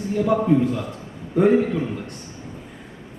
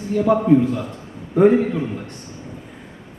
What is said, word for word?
diye bakmıyoruz artık. Öyle bir durumdayız.